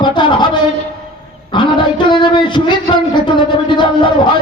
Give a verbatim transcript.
পাচার হবে, কানাডায় চলে যাবে, সুইজারল্যান্ডকে চলে যাবে যদি আল্লাহর ভয়